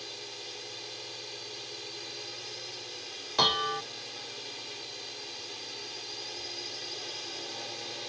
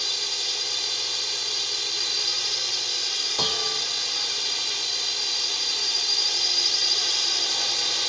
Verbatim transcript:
(no speech)